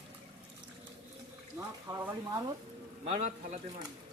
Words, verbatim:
না খাওয়ার বাড়ি মার হোক মার মার থালাতে মার